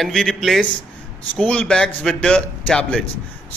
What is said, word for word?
and we replace school bags with the tablets.